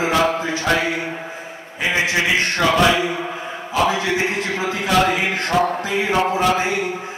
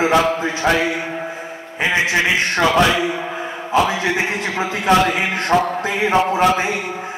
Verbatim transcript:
রাত্রি ছাই এনেছে নিঃসহায়। আমি যে দেখেছি প্রতিকারহীন শর্তের অপরাধে